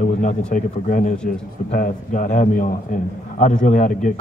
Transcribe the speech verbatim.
It was nothing taken for granted. It's just the path God had me on, and I just really had to get